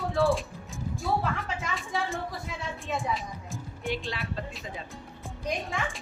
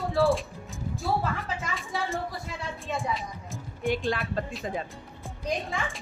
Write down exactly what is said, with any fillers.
लोग जो वहाँ पचास हजार लोग को शायद आज दिया जा रहा है। एक लाख बत्तीस हजार एक लाख